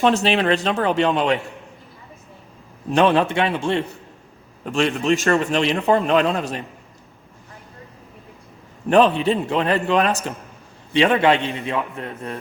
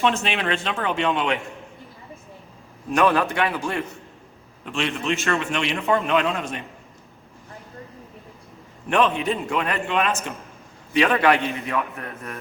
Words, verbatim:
Want his name and reg number? I'll be on my way. You have his name. No, not the guy in the blue. The blue, the blue shirt with no uniform? No, I don't have his name. I heard him give it to you. No, he didn't. Go ahead and go and ask him. The other guy gave me the, the, the,